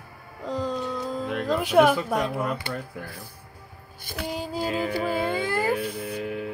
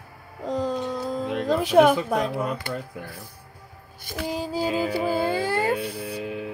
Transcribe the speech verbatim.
Uh, there you go. Let me show off mine. One up right there. And it is where.